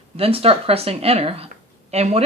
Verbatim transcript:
Then start pressing enter, and whatever